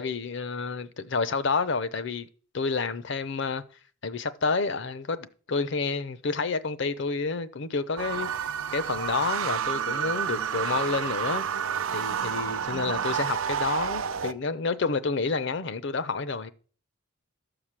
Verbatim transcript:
vì ờ, t- rồi sau đó rồi tại vì tôi làm thêm ờ, tại vì sắp tới ờ, có tôi nghe tôi thấy ở công ty tôi á, cũng chưa có cái cái phần đó, và tôi cũng muốn được promote lên nữa, thì thì cho nên là tôi sẽ học cái đó. Thì nói, nói chung là tôi nghĩ là ngắn hạn tôi đã hỏi rồi.